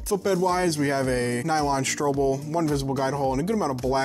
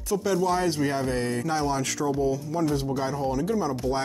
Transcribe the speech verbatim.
Footbed wise, we have a nylon strobel, one visible guide hole, and a good amount of black